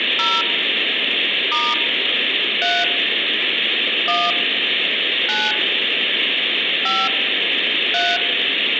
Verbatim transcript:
(no speech)